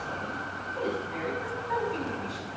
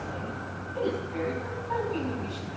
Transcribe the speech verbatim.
It's very exciting.